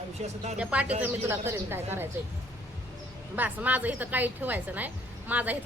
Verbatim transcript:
त्या पाटीचं मी तुला करीन काय करायचंय. बस माझं इथं काही ठेवायचं नाही. माझा